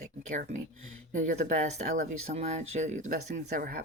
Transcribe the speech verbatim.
taking care of me. You know, you're the best. I love you so much. You're, you're the best thing that's ever happened.